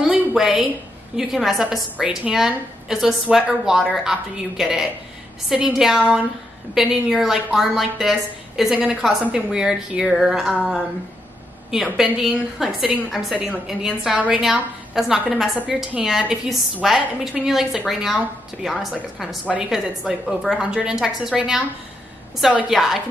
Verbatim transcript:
The only way you can mess up a spray tan is with sweat or water after you get it. Sitting down, bending your like arm like this isn't going to cause something weird here. Um, you know, bending, like sitting, I'm sitting like Indian style right now. That's not going to mess up your tan. If you sweat in between your legs, like right now, to be honest, like it's kind of sweaty because it's like over one hundred in Texas right now. So like, yeah, I can